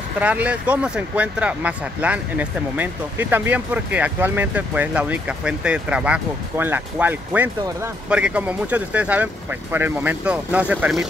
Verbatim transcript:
mostrarles cómo se encuentra Mazatlán en este momento, y también porque actualmente pues es la única fuente de trabajo con la cual cuento, ¿verdad? Porque como muchos de ustedes saben, pues por el momento no se permite